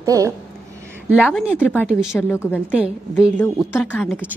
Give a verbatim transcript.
లావణ్య త్రిపాఠి విషయంలోకి వెళ్తే వీళ్ళు ఉత్తరాఖండ్కి